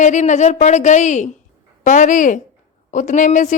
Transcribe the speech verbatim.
मेरी नज़र पड़ गई, पर उतने में